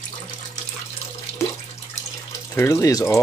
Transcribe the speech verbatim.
Turtley is all